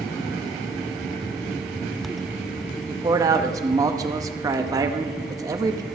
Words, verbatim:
Poured out a tumultuous cry, vibrant with every